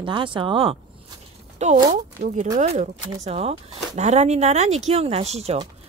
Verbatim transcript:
놔서 또 여기를 이렇게 해서 나란히 나란히 기억나시죠?